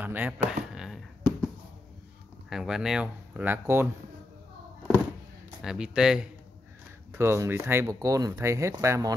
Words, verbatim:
Toàn ép đây. Hàng vanel, lá côn, bê tê. Thường thì thay bộ côn thay hết ba món